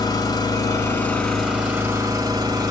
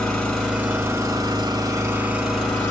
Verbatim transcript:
(no speech)